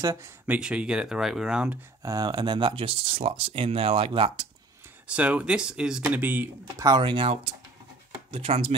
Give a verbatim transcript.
Make sure you get it the right way around, uh, and then that just slots in there like that. So this is going to be powering out the transmitter.